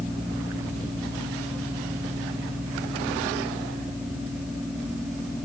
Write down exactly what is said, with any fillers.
(no speech)